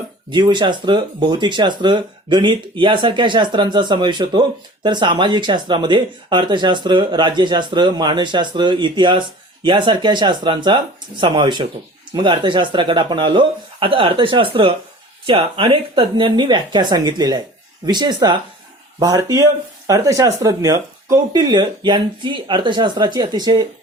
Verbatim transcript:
जीवशास्त्र, भौतिकशास्त्र, गणित यासारख्या शास्त्रांचा समावेश होतो. तर सामाजिक शास्त्रामध्ये अर्थशास्त्र, राज्यशास्त्र, मानसशास्त्र, इतिहास यासारख्या शास्त्रांचा समावेश होतो. मग अर्थशास्त्राकडे आपण आलो. आता अर्थशास्त्रच्या अनेक तज्ज्ञांनी व्याख्या सांगितलेल्या आहेत. विशेषतः भारतीय अर्थशास्त्रज्ञ कौटिल्य यांची अर्थशास्त्राची अतिशय